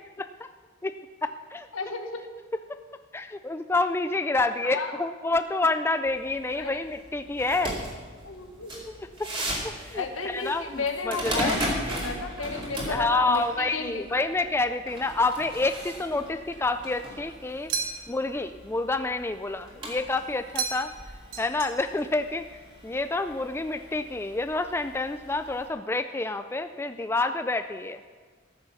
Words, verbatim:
उसको हम नीचे गिरा दिए, वो तो अंडा देगी नहीं भाई, मिट्टी की है, है ना मजेदार। हाँ वही वही मैं कह रही थी ना। आपने एक चीज तो नोटिस की काफी अच्छी कि मुर्गी, मुर्गा मैंने नहीं बोला, ये काफी अच्छा था, है ना। लेकिन ये तो मुर्गी मिट्टी की, ये थोड़ा सेंटेंस ना थोड़ा सा ब्रेक है यहाँ पे। फिर दीवार पे बैठी है,